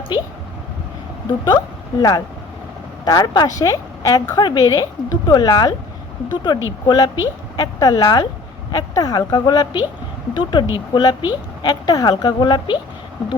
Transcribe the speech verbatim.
দুটো লাল, তার পাশে এক ঘর বেড়ে দুটো লাল, দুটো ডিপ গোলাপি, একটা লাল, একটা হালকা গোলাপি, দুটো ডিপ গোলাপি, একটা হালকা গোলাপি,